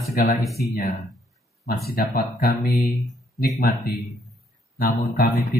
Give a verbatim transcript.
segala isinya masih dapat kami nikmati, namun kami tidak